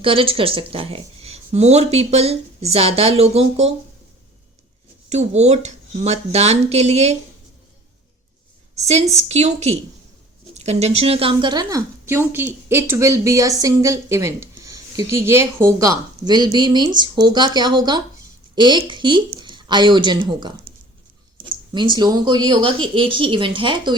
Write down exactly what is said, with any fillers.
encourage कर सकता है. More people, ज़्यादा लोगों को. To vote, मतदान के लिए. Since, क्योंकि, कंजंक्शन में काम कर रहा है ना, क्योंकि it will be a single event, क्योंकि ये होगा. will be means होगा, क्या होगा, एक ही आयोजन होगा. मीन्स लोगों को ये होगा कि एक ही इवेंट है तो